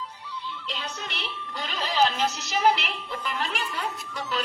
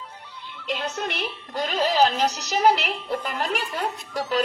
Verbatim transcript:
ଏହା ଶୁଣି ଗୁରୁ ଓ ଅନ୍ୟ ଶିଷ୍ୟମାନେ ଉପମନ୍ୟୁକୁ